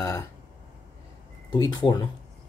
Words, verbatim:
two eighty-four, no?